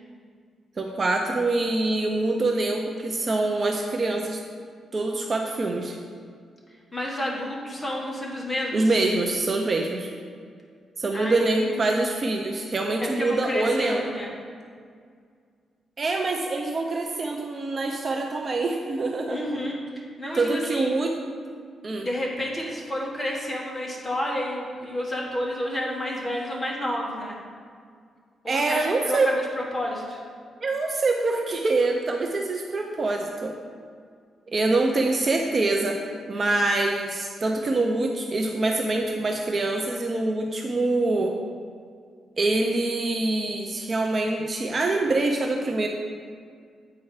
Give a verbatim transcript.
São quatro e um outro elenco que são as crianças, todos os quatro filmes. Mas os adultos são sempre os mesmos? Os mesmos, são os mesmos. Só muda o elenco que faz os filhos. Realmente é muda o elenco. Né? É, mas eles vão crescendo na história também. Uhum. Não, Tanto que assim, o... hum. de repente eles foram crescendo na história e, e os atores ou já eram mais velhos ou mais novos, né? Ou é, eu não sei. De propósito? Eu não sei porquê. Talvez seja de propósito. Eu não tenho certeza. Mas, tanto que no último, eles começam bem tipo mais crianças e no último eles realmente... Ah, lembrei já do primeiro.